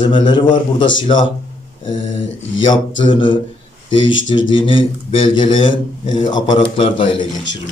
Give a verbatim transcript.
Malzemeleri var. Burada silah e, yaptığını, değiştirdiğini belgeleyen e, aparatlar da ele geçirildi.